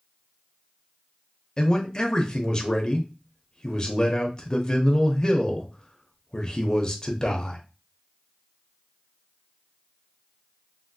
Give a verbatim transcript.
And when everything was ready, he was led out to the Viminal Hill where he was to die.